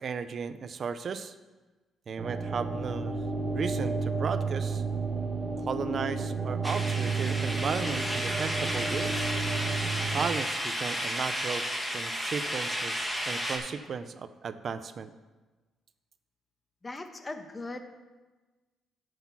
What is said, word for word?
energy and sources, they might have no reason to broadcast, colonize, or alter their environment in detectable ways. Silence become a natural consequences and consequence of advancement. That's a good